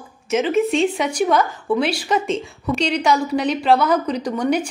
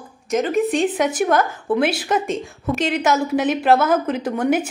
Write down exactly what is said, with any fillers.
ಜರುಗಿಸಿ ಸಚಿವ ಉಮೇಶ್ ಕತ್ತಿ ಹುಕ್ಕೇರಿ ತಾಲೂಕಿನಲ್ಲಿ ಪ್ರವಾಹ ಕುರಿತು ಮುನ್ನೆಚ್ಚರಿಕೆ